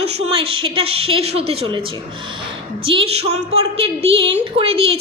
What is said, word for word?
সময় সেটা শেষ হতে চলেছে। যে সম্পর্কের দি এন্ড করে দিয়েছে